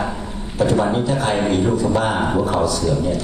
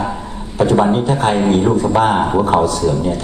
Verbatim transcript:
ปัจจุบันนี้ถ้าใครมีลูกสะบ้าหัวเข่าเสื่อมเนี่ย